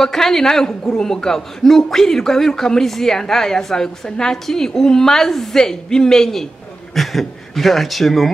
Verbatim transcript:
kandi nawe ngugura umugabo nukwirirwa wiruka muri ziyanda yazawe gusa nta kindi umaze bimenye nta kintu